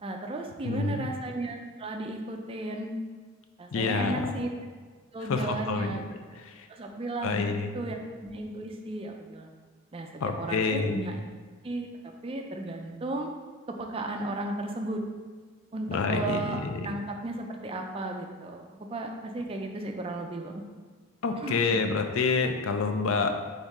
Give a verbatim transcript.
Nah, terus gimana Mhm. rasanya setelah diikutin? Rasanya Iya. enak sih itu Oh, jalannya, gitu. terus aku bilang, "Itu Baik. yang namanya intuisi," aku bilang. Nah, setiap orang Oke. tuh punya intuisi, tapi tergantung kepekaan orang tersebut untuk, eee, Baik. nangkapnya seperti apa gitu. Aku pa pasti kayak gitu sih kurang lebih, Bang. Oke, berarti kalau Mbak